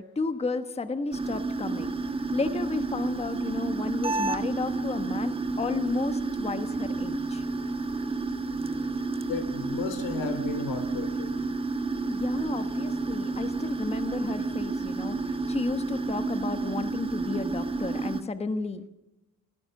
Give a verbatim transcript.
two girls suddenly stopped coming. Later, we found out, you know, one was married off to a man almost twice her age. That must have been heartbreaking. Yeah, obviously. I still remember her face, you know. She used to talk about wanting to be a doctor, and suddenly